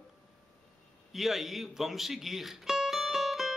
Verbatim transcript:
E aí vamos seguir.